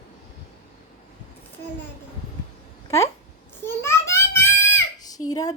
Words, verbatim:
काय शिरा